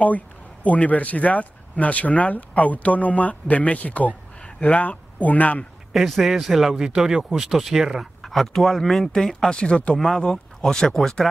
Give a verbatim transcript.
Hoy, Universidad Nacional Autónoma de México, la UNAM. Este es el Auditorio Justo Sierra. Actualmente ha sido tomado o secuestrado